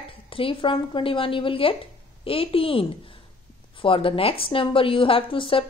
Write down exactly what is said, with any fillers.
three from twenty-one, you will get eighteen. For the next number, you have to subtract